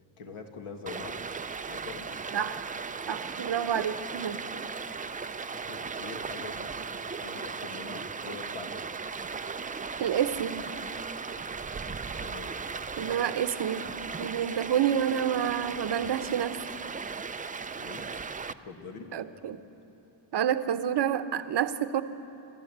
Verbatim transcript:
كيلوهات كلها زي بعض. صح صح برافو عليك. الاسم اللي هو اسمي بيندهوني وانا ما ما بندهش نفسي. اتفضلي. اوكي هقولك فزورة نفسكم